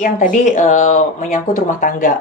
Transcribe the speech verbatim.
Yang tadi uh, menyangkut rumah tangga.